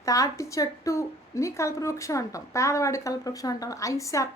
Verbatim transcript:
తాటి చెట్టుని కల్పవృక్షం అంటాం, పేదవాడి కల్పవృక్షం అంటాం, ఐశాప్